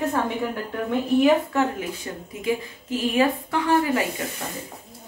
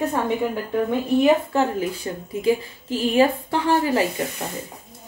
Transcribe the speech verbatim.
Semiconductor में E F का relation, ठीक है, कि ई एफ कहाँ रिलाई करता है।